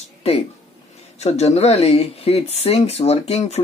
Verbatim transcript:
state. So generally heat sinks working fluid